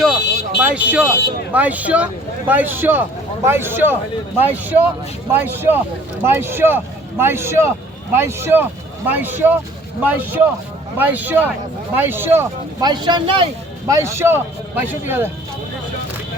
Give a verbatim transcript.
বাইশশো বাইশশো বাইশশো বাইশশো বাইশশো বাইশশো বাইশশো বাইশশো বাইশশো বাইশশো বাইশশো বাইশশো বাইশশো বাইশশো নাই বাইশশো বাইশশো ঠিক আছে।